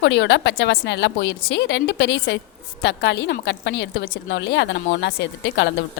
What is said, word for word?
பொடியோட பச்சை வாசனை எல்லாம் போயிடுச்சு. ரெண்டு பெரிய சைஸ் தக்காளி நம்ம கட் பண்ணி எடுத்து வச்சுருந்தோம் இல்லையா, அதை நம்ம ஒன்றா சேர்த்துட்டு கலந்து விட்டுறலாம்.